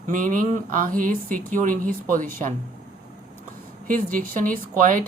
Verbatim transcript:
meaning uh, he is secure in his position. His diction is quite